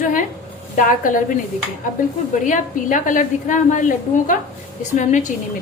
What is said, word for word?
जो है dark colour भी नहीं दिखे। अब बिल्कुल बढ़िया पीला कलर दिख रहा है हमारे लड्डुओं का, इसमें हमने चीनी मिलाई।